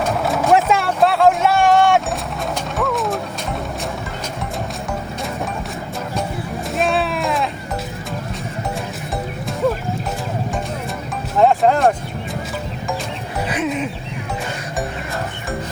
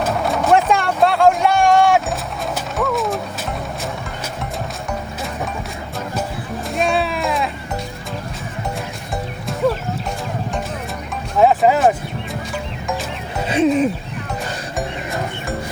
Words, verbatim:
What's up, mga kaulad? Yeah! Ayos, ayos.